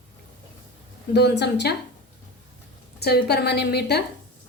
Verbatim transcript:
दोन चमचा, चवीप्रमाणे मीठ,